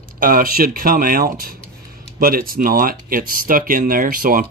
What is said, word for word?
uh, should come out, but it's not. It's stuck in there, so I'm